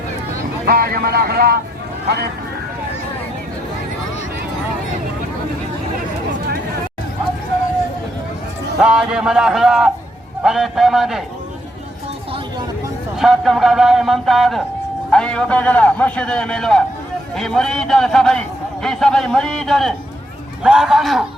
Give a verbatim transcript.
هاجم الأخلاق هاجم الأخلاق فللتمادي شكم قضاء ممتاز أي وبدلا مرشد ملوى هي مريد السبي هي سبي مريد لا بانو